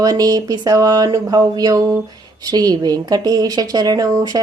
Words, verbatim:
वनेऽपि सवानुभव्यौ श्रीवेङ्कटेशचरणौ